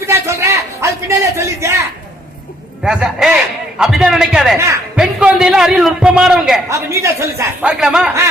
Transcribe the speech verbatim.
சொல்றேன் அது பின்னாலே சொல்லிட்டே ஏய் அப்படிதான் நினைக்காத. பெண் குழந்தையில அறிவில் நுட்பமானவங்க. அப்ப நீட்டா சொல்லு சார் பார்க்கலாமா?